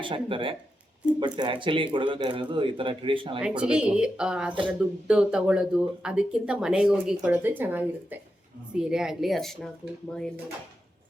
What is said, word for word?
ಆಗ್ತಾರೆ. But actually ಕೊಡಬೇಕಾಗಿರೋದು ಈ ತರ ಟ್ರೆಡಿಷನಲ್ ಆಗಿ ಆಕ್ಚುಲಿ ಅದರ ದುಡ್ಡು ತಗೊಳ್ಳೋದು ಅದಕ್ಕಿಂತ ಮನೆಗೆ ಹೋಗಿ ಕೊಡೋದೇ ಚೆನ್ನಾಗಿರುತ್ತೆ. ಸೀರೆ ಆಗ್ಲಿ ಅರ್ಶಿನ ಕುಂಕುಮ ಎಲ್ಲ